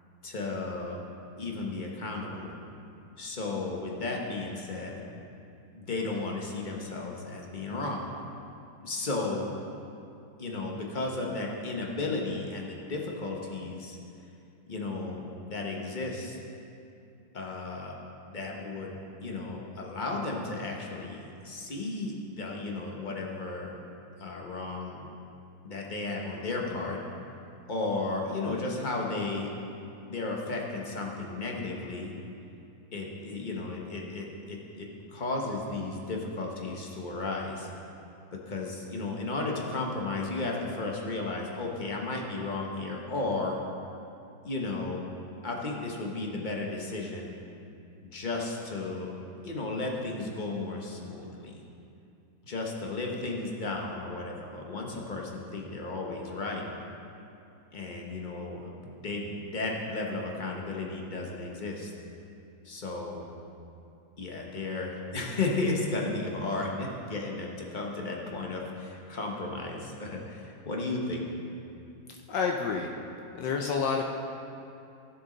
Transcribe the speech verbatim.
to even be accountable. So, with that being said, they don't want to see themselves as being wrong. So, you know, because of that inability and the difficulties, you know, that exist, uh, that would, you know, allow them to actually see the, you know, whatever uh, wrong that they have on their part, or, you know, just how they they're affecting something negatively, it, it you know, it, it, it, it, it causes these difficulties to arise. Because, you know, in order to compromise, you have to first realize, okay, I might be wrong here, or, you know, I think this would be the better decision just to, you know, let things go more smoothly, just to live things down or whatever. But once a person thinks they're always right, and, you know, they that level of accountability doesn't exist. So, yeah, there it's gonna be hard getting them to come to that point of compromise. What do you think? I agree. There's a lot of